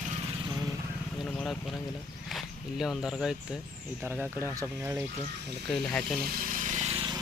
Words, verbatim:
ನಾನು ಏನು ಮಾಡೋಕ್ಕೆ ಬರೋಂಗಿಲ್ಲ. ಇಲ್ಲೇ ಒಂದು ದರ್ಗಾ ಇತ್ತು, ಈ ದರ್ಗಾ ಕಡೆ ಒಂದು ಸ್ವಲ್ಪ ನೆರಳು ಐತಿ, ಅದಕ್ಕೆ ಇಲ್ಲಿ ಹಾಕೀನಿ.